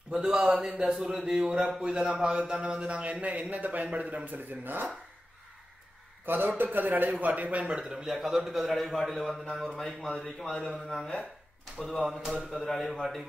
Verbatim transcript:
பொதுவா வந்து இந்த சுருதி உரப்பு இதெல்லாம் பார்க்கத்தான வந்து நாங்க என்ன என்னத்தை பயன்படுத்துறோம்னு சொல்லிச்சோம்னா கதோட்டு கதிர் அலைவு காட்டியை பயன்படுத்துறோம் இல்லையா. கதோட்டு கதிர் அலைவு காட்டில வந்து நாங்க ஒரு மைக் மாதிரி இருக்கும், அதுல வந்து நாங்க பொதுவா வந்து கதோட்டு கதிர் அலைவு காட்டி